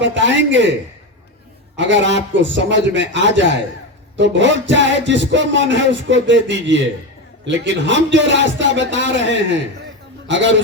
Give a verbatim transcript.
बताएंगे। अगर आपको समझ में आ जाए तो वोट चाहे जिसको मन है उसको दे दीजिए, लेकिन हम जो रास्ता बता रहे हैं अगर